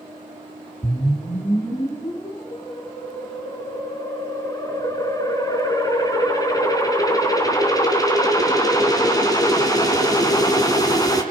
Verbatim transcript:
(no speech)